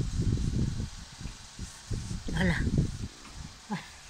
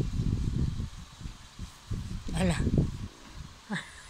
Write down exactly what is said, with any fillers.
Hala.